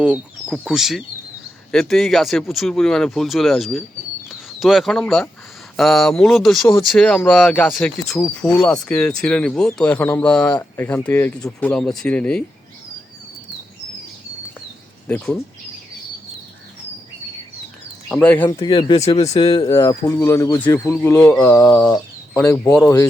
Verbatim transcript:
ও খুব খুশি, এতেই গাছে প্রচুর পরিমাণে ফুল চলে আসবে। তো এখন আমরা মূল উদ্দেশ্য হচ্ছে আমরা গাছে কিছু ফুল আজকে ছিঁড়ে নিব। তো এখন আমরা এখান থেকে কিছু ফুল আমরা ছিঁড়ে নিই। দেখুন আমরা এখান থেকে বেছে বেছে ফুলগুলো নিব, যে ফুলগুলো অনেক বড় হয়ে